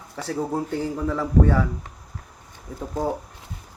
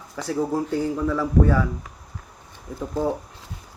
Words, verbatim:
kasi guguntingin ko na lang po yan. Ito po.